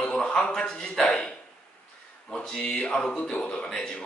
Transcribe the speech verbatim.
このハンカチ自体持ち歩くということがね、自分